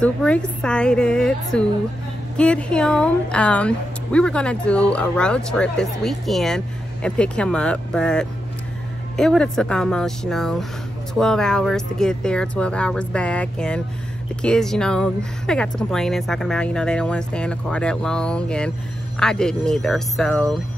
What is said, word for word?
Super excited to get him. Um, we were gonna do a road trip this weekend and pick him up, but it would have took almost, you know, twelve hours to get there, twelve hours back. And the kids, you know, they got to complaining, talking about, you know, they don't want to stay in the car that long, and I didn't either. So